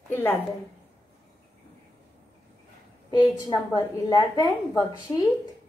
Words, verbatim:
eleven. Page number eleven, worksheet